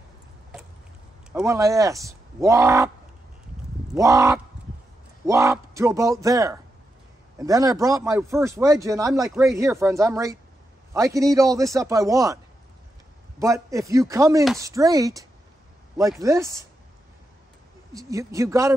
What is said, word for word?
I went like this, whop, whop, whop, to about there. And then I brought my first wedge in. I'm like right here, friends. I'm right, I can eat all this up I want. But if you come in straight like this, you, you got to